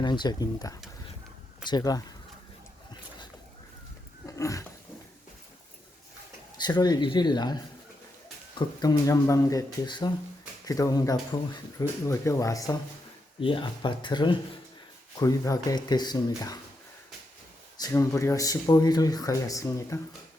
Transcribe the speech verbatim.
하는 지역입니다. 제가 칠월 일일 날 극동연방대표에서 기도응답 후 여기 와서 이 아파트를 구입하게 됐습니다. 지금 무려 십오 일을 걸렸습니다.